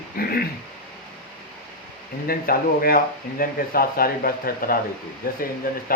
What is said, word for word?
Engine चालू हो गया, इंजन के साथ सारी बस थरथरा रही थी। जैसे इंजन स्टार्ट